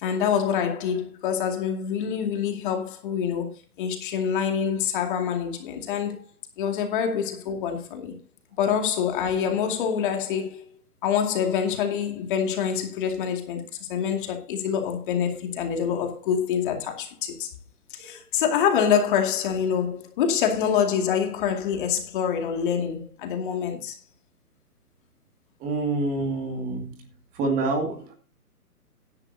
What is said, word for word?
And that was what I did because it has been really, really helpful, you know, in streamlining server management. And it was a very beautiful one for me. But also, I am also, will I say, I want to eventually venture into project management because, as I mentioned, it's a lot of benefits and there's a lot of good things attached with it. So I have another question, you know, which technologies are you currently exploring or learning at the moment? Mm, for now,